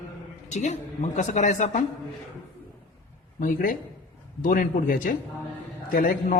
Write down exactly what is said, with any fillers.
ठीक आहे. मग कसं करायचं आपण, मग इकडे दोन इनपुट घ्यायचे, त्याला एक नॉट